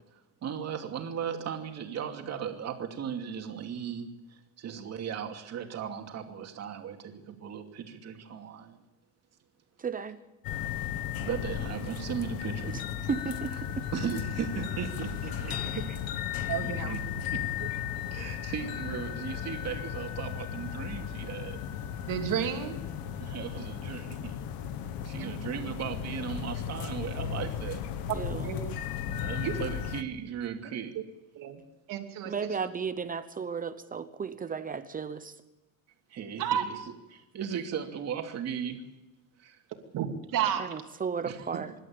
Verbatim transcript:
When the last when the last time you just y'all just got an opportunity to just lean, just lay out, stretch out on top of a Steinway, take a couple of little picture drinks online? Today. That didn't happen. Send me the pictures. Okay, now. See, bro, you see Vegas, I was talking about them dreams she had. The dream? That was a dream. She was dreaming about being on my Steinway. I like that. Yeah. Let me play the keys real quick. Maybe I did, then I tore it up so quick because I got jealous. Hey, it's, it's acceptable. I forgive you. Stop. I tore it apart.